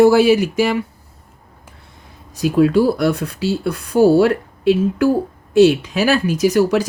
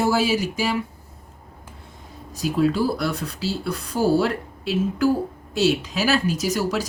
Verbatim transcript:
होगा ये लिखते हैं हम, equal to fifty four into eight है ना, नीचे से ऊपर